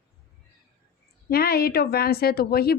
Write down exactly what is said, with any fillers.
यहाँ eight of wands है तो वही